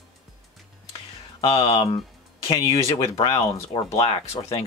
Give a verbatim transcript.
um, can use it with browns or blacks or things